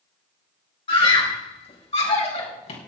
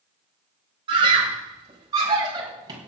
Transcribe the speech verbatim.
(no speech)